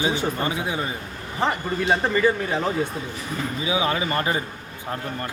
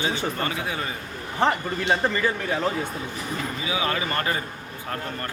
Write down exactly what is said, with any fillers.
ఇప్పుడు వీళ్ళంతా మీడియా మీరు అలౌ చేస్తారు. మీడియా ఆల్రెడీ మాట్లాడారు సార్తో మాట్లాడారు.